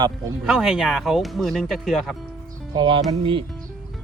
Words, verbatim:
ครับผมเข้าให้ยาเขามือนึงจักเทื่อครับเพราะว่ามันมี